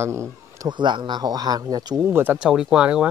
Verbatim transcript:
thuộc dạng là họ hàng nhà chú vừa dắt trâu đi qua đấy các bác.